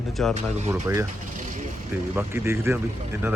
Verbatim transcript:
ਚਾਰ ਨਗ ਗੁੜ ਪਏ ਆ ਤੇ ਬਾਕੀ ਦੇਖਦੇ ਆ ਵੀ ਇਹਨਾਂ ਦਾ